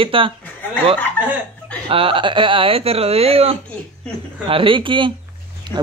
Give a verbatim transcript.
A, a, a este Rodrigo, a Ricky.